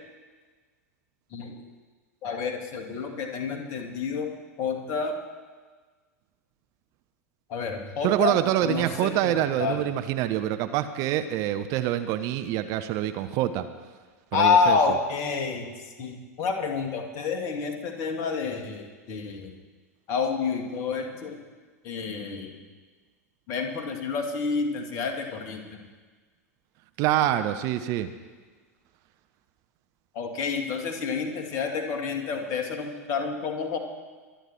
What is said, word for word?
A ver, según lo que tengo entendido, J... A ver, J, yo recuerdo que todo lo que tenía no J era lo de número imaginario, pero capaz que eh, ustedes lo ven con I y acá yo lo vi con J. Por ahí ah, es eso. Ok. Sí. Una pregunta. Ustedes en este tema de, de audio y todo esto, eh, ven, por decirlo así, intensidades de corriente. Claro, sí, sí. Ok, entonces si ven intensidades de corriente, ustedes se preguntaron cómo